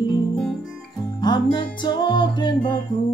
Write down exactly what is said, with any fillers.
I'm not talking about